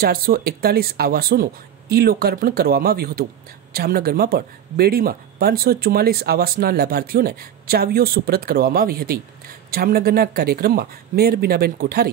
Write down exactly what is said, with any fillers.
ચારસો એકતાલીસ આવાસોનું ઈ લોકાર્પણ કરવામાં આવ્યું હતું। જામનગરમાં પણ બેડીમાં પાંચસો ચુમ્માલીસ આવાસના લાભાર્થીઓને ચાવીઓ સુપ્રત કરવામાં આવી હતી। જામનગરના કાર્યક્રમમાં મેયર બીનાબેન કોઠારી,